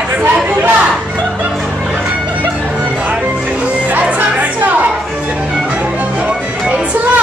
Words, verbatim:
That sounds tough. It's a lot.